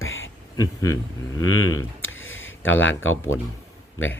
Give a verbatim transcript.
แปดเก้าล่างเก้าบนแหม